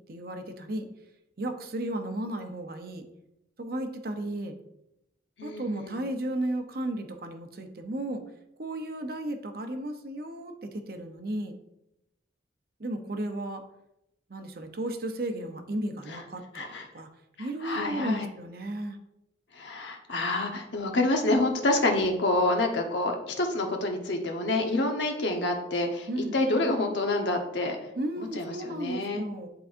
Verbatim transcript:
て言われてたり、いや、薬は飲まない方がいいとか言ってたり、うあともう体ん。重の管理とかにもついても、こういうダイエットがありますよって出てるのに、でもこれは、なんでしょうね、糖質制限は意味がなかったとか、いろいろあるんですはいはい。よね。ああ、でも分かりますね。ほんと確かにこう、なんかこう、一つのことについてもね、いろんな意見があって、一うん。体どれが本当なんだってうん、思っちゃいますよそうなんですね。よ。